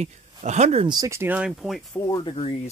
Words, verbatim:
one hundred sixty-nine point four degrees.